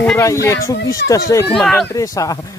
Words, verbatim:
पूरा एक सौ बीस का से एक मंडल रे सा